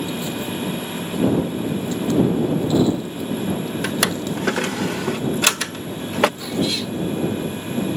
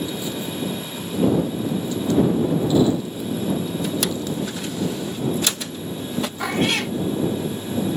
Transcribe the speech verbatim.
(no speech)